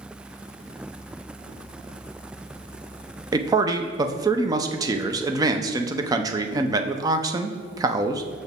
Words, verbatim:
A party of thirty musketeers advanced into the country and met with oxen, cows,